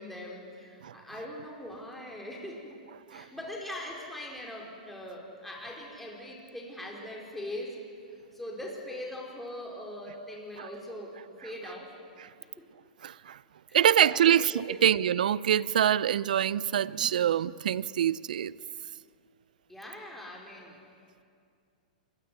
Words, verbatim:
them. I, I don't know why. But then yeah, it's fine, you know. Uh, I, I think everything has their phase. So this phase of her uh, thing will also fade off. It is actually exciting, you know. Kids are enjoying such um, things these days. Yeah, yeah, I mean,